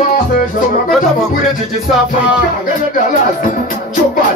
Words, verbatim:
So my brother, we're going to just